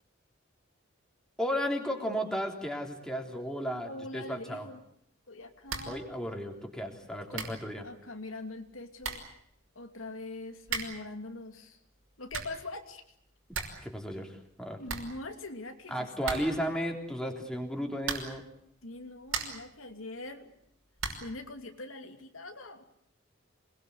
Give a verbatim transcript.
Hola Nico, ¿cómo estás? ¿Qué haces? ¿Qué haces? Hola, yo estoy Hola desparchado. Alejo, estoy Estoy acá, aburrido. ¿Tú qué haces? A ver, cuéntame tu día. acá mirando el techo, otra vez rememorando los, lo que pasó ayer. ¿Qué pasó ayer? A ver. No marches, mira que yo estaba, Actualízame, tú sabes que soy un bruto en eso. sí, no, mira que ayer fui en el concierto de la Lady Gaga.